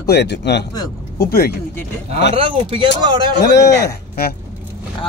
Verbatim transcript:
ഉപ്പ് കയറ്റും. ഉപ്പ് വെക്കും. ഉപ്പ് വെക്കും.